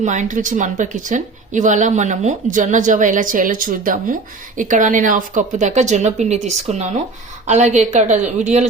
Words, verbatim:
మా ఇంటి రుచి మనప కిచెన్. ఇవాళ మనము జొన్న జావ ఎలా చేయాలో చూద్దాము. ఇక్కడ నేను హాఫ్ కప్పు దాకా జొన్న పిండి తీసుకున్నాను. అలాగే ఇక్కడ వీడియోలో